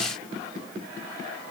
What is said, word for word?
(no speech)